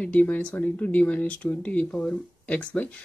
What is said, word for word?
d minus one into d minus two into e power x by